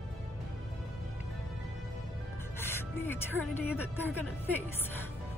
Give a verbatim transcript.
the eternity that they're gonna face.